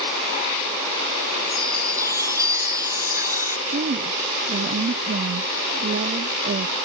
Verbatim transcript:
Streamers are on the plane, love Earth.